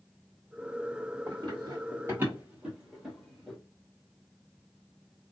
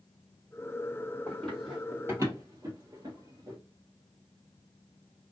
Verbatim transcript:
(no speech)